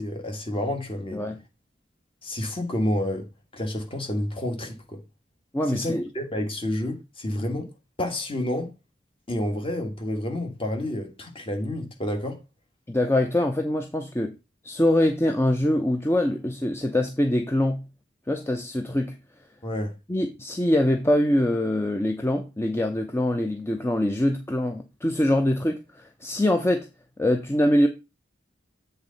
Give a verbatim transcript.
euh, assez marrante, tu vois, mais Ouais. c'est fou comment euh, Clash of Clans, ça nous prend au trip, quoi. Ouais, C'est mais ça que c'est. j'aime avec ce jeu, c'est vraiment passionnant, et en vrai, on pourrait vraiment en parler euh, toute la nuit, t'es pas d'accord? Je suis d'accord avec toi. En fait, moi, je pense que ça aurait été un jeu où, tu vois, le- ce- cet aspect des clans, tu vois, cet- ce truc. Ouais, Si, s'il n'y avait pas eu euh, les clans, les guerres de clans, les ligues de clans, les jeux de clans, tout ce genre de trucs, si en fait euh, tu n'améliorais